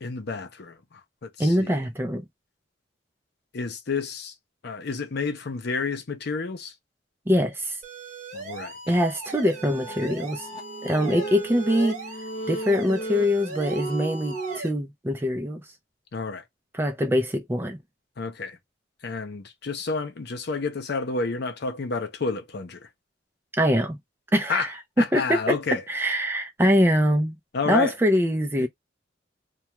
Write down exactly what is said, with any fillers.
In the bathroom. Let's in see. the bathroom. Is this, uh, is it made from various materials? Yes. All right. It has two different materials. Um, it, it can be different materials, but it's mainly two materials. All right. For like the basic one. Okay. And just so I'm just so I get this out of the way, you're not talking about a toilet plunger. I am. Okay. I am. All that right. was pretty easy.